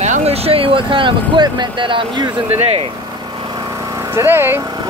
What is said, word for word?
I'm going to show you what kind of equipment that I'm using today. Today,